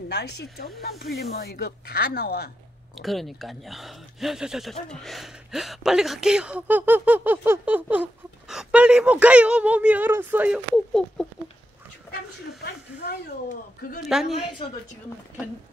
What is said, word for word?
날씨 좀만 풀리면 이거 다 나와. 그러니까요. 빨리 갈게요. 빨리 못 가요. 몸이 얼었어요. 땀실을 빨리 들어와요. 그거는 영화에서도 지금 견